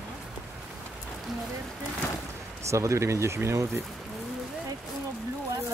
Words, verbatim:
Stavo i primi dieci minuti.